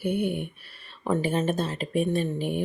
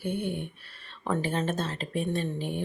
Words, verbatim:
ఒంటి గంట దాటిపోయిందండి.